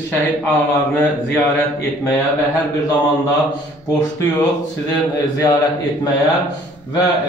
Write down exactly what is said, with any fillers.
şehit ağalarını ziyaret etmeye ve her bir zamanda boşluyuq sizin ziyaret etmeye ve